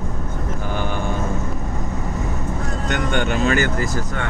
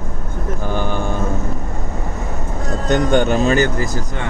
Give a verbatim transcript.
अत्यंत रमणीय दृश्य